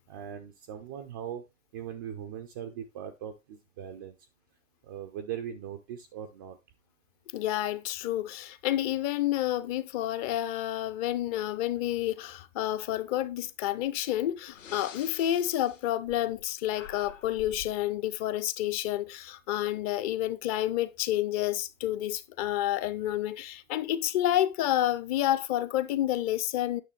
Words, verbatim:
and someone how even we humans are the part of this balance, uh, whether we notice or not. Yeah, it's true. And even uh, before uh, when uh, when we uh, forgot this connection, uh, we face uh, problems like uh, pollution, deforestation, and uh, even climate changes to this uh, environment. And it's like uh, we are forgetting the lesson